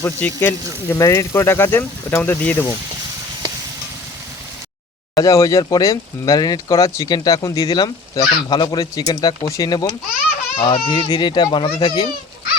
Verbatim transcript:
Chicken যে marinate করে রাখা আছে ওটার মধ্যে দিয়ে দেবো। ভাজা হয়ে যাওয়ার পরে ম্যারিনেট করা চিকেনটা এখন দিয়ে দিলাম। তো এখন ভালো করে চিকেনটা কষিয়ে নেব আর ধীরে ধীরে এটা বানাতে থাকি।